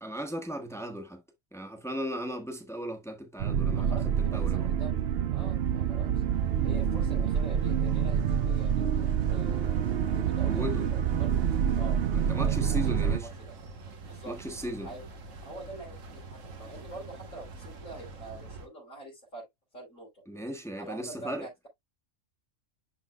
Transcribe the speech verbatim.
انا عايز اطلع بتعادل حتى، يعني حرفيا انا انا اتبسط اول لو طلعت بتعادل، ما انا خلاص خدت انت الدوري لسه اهو. قدام. اه ما خلاص، هي الفرصه الاخيره دي دي لازم يعني آه، تموتهم. برضه اه انت ماتش لازم السيزون يا تكسب باشا، الماتش ده بالظبط. ماتش السيزون. ايوه هو ده اللي هيفرق. انت برضه حتى لو كسبت هيبقى برشلونه معاها لسه فرق فرق نقطه، ماشي، هيبقى على امل لسه بقى انها فرق. تتعادل.